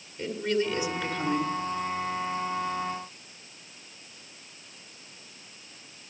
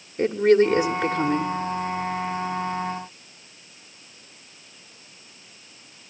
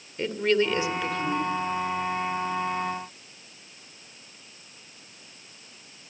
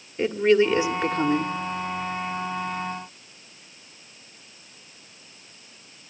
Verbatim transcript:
It really isn't becoming.